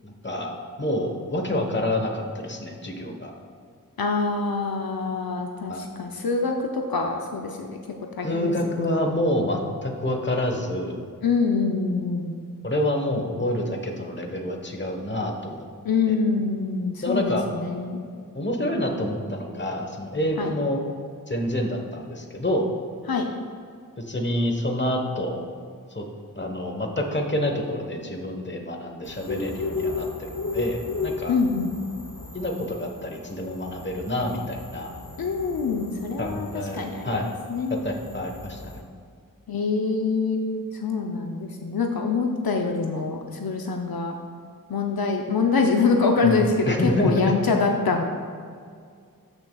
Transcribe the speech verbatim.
なんか、もうわけわからなかったですね、授業が。ああ、確かに。数学とか、そうですよね。結構大変数ですよね。学はもう全くわからず、うんうんこれはもう覚えるだけとのレベルは違うなと思っうんうん。て。うーん、でもそうですなんか、ね。面白いなと思ったのが、その英はい。語も全然だったんですけど、はい。別にその後、そ、あの、全く関係ないところで自分で学んで喋れるようにはなってるので、なんうんか、好きなことがあったらいつでも学べるな、みたいなうん。うん、それ考は確かにえ、ありますはい、方いっね。ぱいありましたね。ええ、そうなんですね。なんか思ったよりも、すぐるさんが問題、問題児なのかわからないですけど、結構やんちゃだった